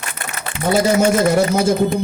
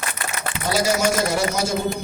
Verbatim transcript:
मला काय माझ्या घरात माझ्या कुटुंब